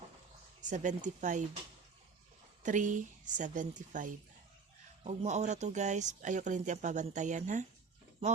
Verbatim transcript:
seventy-five. three seventy-five. Ug maura to guys, ayo kalinti ang pabantayan ha.